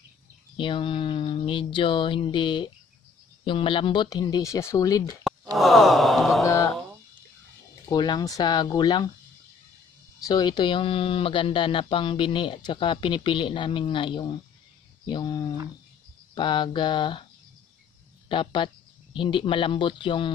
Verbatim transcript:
Yung medyo hindi, yung malambot, hindi siya solid. Kumbaga, kulang sa gulang. So ito yung maganda na pangbini at saka pinipili namin nga yung yung pag uh, dapat hindi malambot yung